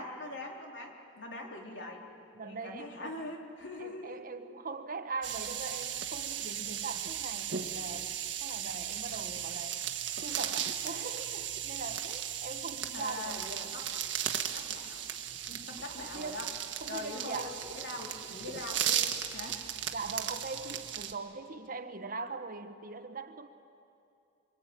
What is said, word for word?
Nó gán nó bán, nó bán bị như vậy. Gần đây em, em, em, em cũng không ghét ai mà nhưng mà em không biết đến cảm xúc này thì là chắc là giờ em bắt đầu gọi là tu tập nên là em không à, tâm đắc bảo rồi đó. Rồi dạ đi lao đi lao hả? Dạ vâng ok chị, cùng rồi thế chị cho em nghỉ giải lao xong rồi tí nữa chúng ta tiếp tục.